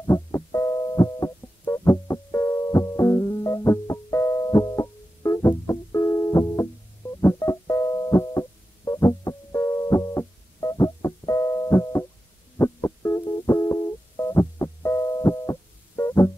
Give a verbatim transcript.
(no speech)